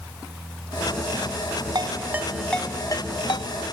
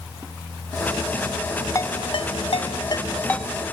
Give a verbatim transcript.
(no speech)